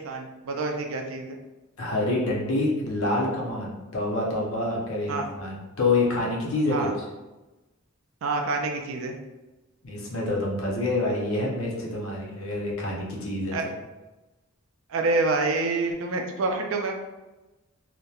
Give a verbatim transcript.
स्थान है, बताओ ऐसी क्या चीज है। हरी डंडी, लाल कमान, तौबा तौबा करे हाँ। गुमान। तो ये खाने की चीज है हाँ। कुछ? हाँ, खाने की चीज है। इसमें तो तुम फंस गए भाई, ये है मिर्च तुम्हारी, अगर ये खाने की चीज है अरे। तो। अरे भाई, तुम एक्सपर्ट हो। मैं